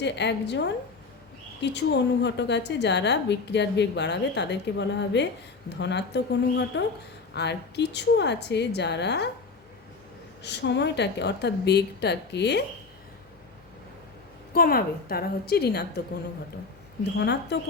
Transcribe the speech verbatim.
যে একজন কিছু অনুঘটক আছে যারা বিক্রিয়ার বেগ বাড়াবে, তাদেরকে বলা হবে ধনাত্মক অনুঘটক। আর কিছু আছে যারা সময়টাকে অর্থাৎ বেগটাকে কমাবে, তারা হচ্ছে ঋণাত্মক অনুঘটক। ধনাত্মক